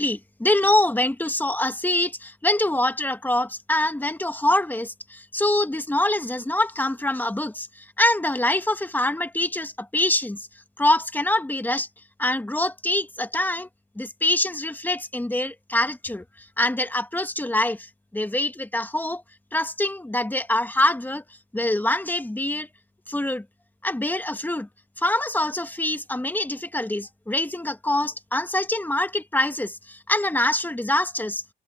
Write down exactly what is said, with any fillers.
They know when to sow a seeds, when to water a crops, and when to harvest. So this knowledge does not come from our books. And the life of a farmer teaches a patience. Crops cannot be rushed, and growth takes a time. This patience reflects in their character and their approach to life. They wait with a hope, trusting that their hard work will one day bear fruit. Uh, bear a fruit. Farmers also face uh, many difficulties, raising a cost, uncertain market prices, and the natural disasters.